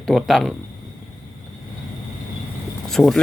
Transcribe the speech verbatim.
ตัวตั้งสูตร